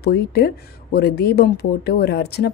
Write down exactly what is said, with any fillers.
போயிட்டு ஒரு தீபம் போட்டு ஒரு அர்ச்சனை